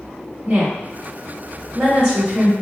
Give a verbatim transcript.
Now, let us return